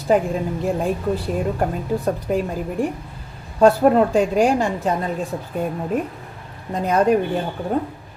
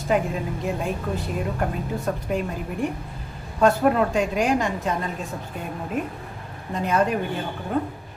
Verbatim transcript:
ಇಷ್ಟ ಆಗಿದ್ರೆ ನಿಮಗೆ ಲೈಕು ಶೇರು ಕಮೆಂಟು ಸಬ್ಸ್ಕ್ರೈಬ್ ಮರಿಬೇಡಿ. ಹೊಸಬರು ನೋಡ್ತಾ ಇದ್ದರೆ ನನ್ನ ಚಾನಲ್ಗೆ ಸಬ್ಸ್ಕ್ರೈಬ್ ಮಾಡಿ. ನಾನು ಯಾವುದೇ ವಿಡಿಯೋ ಹಾಕಿದ್ರು